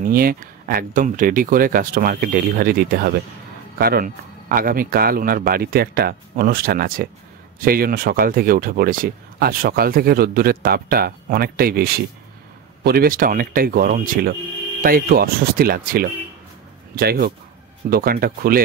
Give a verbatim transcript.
নিয়ে একদম রেডি করে কাস্টমারকে ডেলিভারি দিতে হবে, কারণ আগামীকাল ওনার বাড়িতে একটা অনুষ্ঠান আছে। সেই জন্য সকাল থেকে উঠে পড়েছি। আর সকাল থেকে রোদ্দুরের তাপটা অনেকটাই বেশি, পরিবেশটা অনেকটাই গরম ছিল, তাই একটু অস্বস্তি লাগছিল। যাই হোক, দোকানটা খুলে